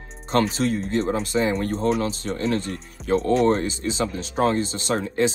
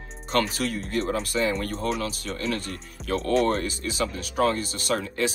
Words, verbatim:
come to you. You get what I'm saying? When you holding on to your energy, your aura is, is something strong. It's a certain essence.